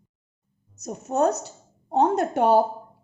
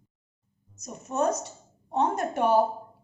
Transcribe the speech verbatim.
So first, on the top,